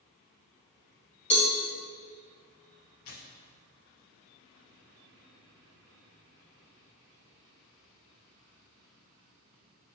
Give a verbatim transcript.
(no speech)